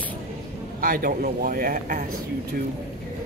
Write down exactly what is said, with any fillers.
I don't know why I asked you to.